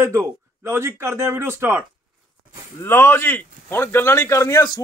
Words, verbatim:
दो लो जी कर दिया वीडियो स्टार्ट। लो जी हुण गल्लां नहीं करनियां।